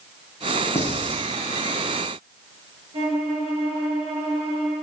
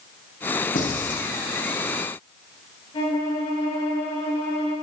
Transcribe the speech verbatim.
(no speech)